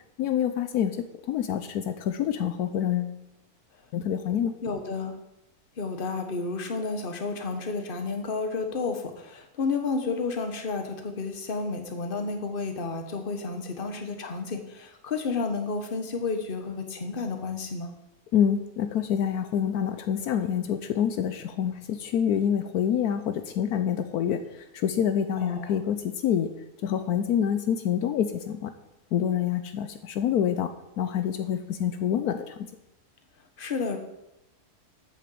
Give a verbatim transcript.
你有没有发现有些普通的小吃在特殊的场合会让人特别怀念呢？有的，有的啊，比如说呢，小时候常吃的炸年糕、热豆腐，冬天放学路上吃啊，就特别的香。每次闻到那个味道啊，就会想起当时的场景。科学上能够分析味觉和情感的关系吗？嗯，那科学家呀会用大脑成像研究吃东西的时候哪些区域因为回忆啊或者情感变得活跃，熟悉的味道呀可以勾起记忆，这和环境呢、心情都密切相关。很多人呀吃到小时候的味道，脑海里就会浮现出温暖的场景。是的，